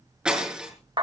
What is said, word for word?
(no speech)